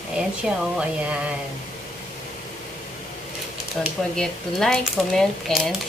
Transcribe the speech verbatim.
Ayan siya, oh. Ayan. Don't forget to like, comment, and